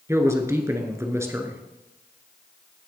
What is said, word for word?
Here was a deepening of the mystery.